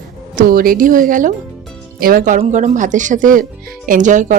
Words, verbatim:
তো রেডি হয়ে গেল, এবার গরম গরম ভাতের সাথে এনজয়